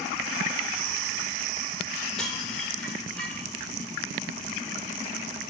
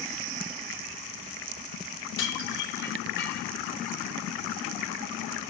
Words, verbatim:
(no speech)